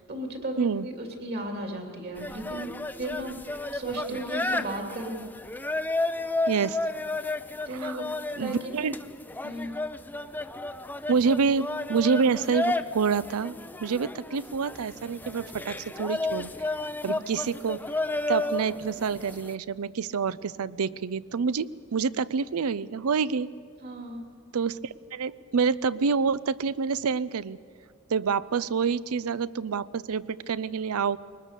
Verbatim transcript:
तो मुझे तो अभी हुँ। भी उसकी याद आ जाती है। लेकिन फिर मैं सोचती हूँ कि उससे बात करूँ, यस। तो लगता है कि उम, मुझे भी मुझे भी ऐसा ही हो हो रहा था। मुझे भी तकलीफ़ हुआ था, ऐसा नहीं कि मैं फटाक से थोड़ी छोड़ दी। अभी किसी को तो अपना इतने साल का रिलेशन मैं किसी और के साथ देखूँगी तो मुझे मुझे तकलीफ़ नहीं होएगी क्या? होएगी। हाँ, तो उसके मैंने मैंने तब भी वो तकलीफ़ मैंने सहन कर ली। तो वापस वही चीज़ अगर तुम वापस रिपीट करने के लिए आओ